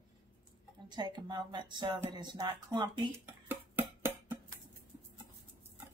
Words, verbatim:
And take a moment so that it's not clumpy.